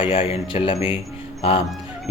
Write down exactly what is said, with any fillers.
என் செல்லமே. ஆம்,